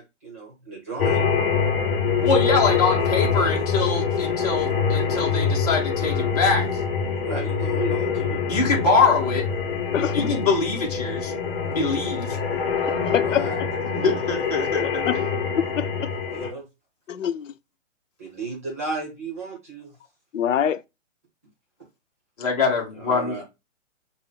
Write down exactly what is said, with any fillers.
you know, in the drawing. Well, yeah, like on paper until until until they decide to take it back. Right. You know, you know, you can borrow it. You can believe it's yours. Believe. You know, believe the lie if you want to. Right. I gotta run. Uh,